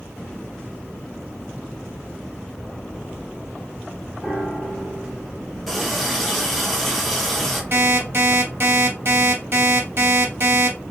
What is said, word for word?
(no speech)